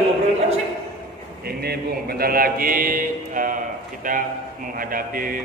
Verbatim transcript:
Ngobrol apa sih? Ini Bung, bentar lagi uh, kita menghadapi